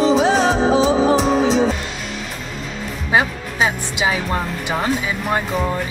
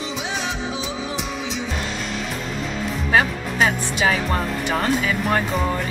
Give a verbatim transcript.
Well, that's day one done, and my God,